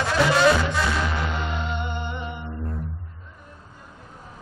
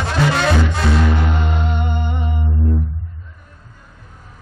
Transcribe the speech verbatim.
(no speech)